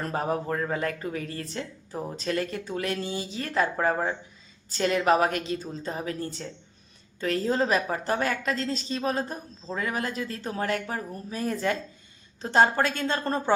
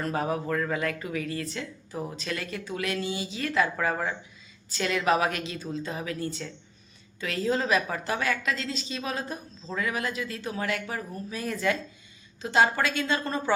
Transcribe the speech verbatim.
কারণ বাবা ভোরের বেলা একটু বেরিয়েছে, তো ছেলেকে তুলে নিয়ে গিয়ে তারপর আবার ছেলের বাবাকে গিয়ে তুলতে হবে নিচে। তো এই হলো ব্যাপার। তবে একটা জিনিস কি বলো তো, ভোরের বেলা যদি তোমার একবার ঘুম ভেঙে যায় তো তারপরে কিন্তু আর কোনো